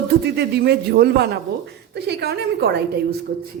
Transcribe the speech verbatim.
পদ্ধতিতে ডিমের ঝোল বানাবো, তো সেই কারণে আমি কড়াইটা ইউজ করছি।